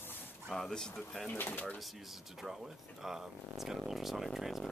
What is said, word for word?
Uh, this is the pen that the artist uses to draw with. Um, it's got an ultrasonic transmitter.